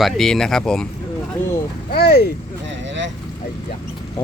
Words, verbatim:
สวัสดีนะครับผมโอ้โหเฮ้ยเห็นไหมไอ้ยักษ์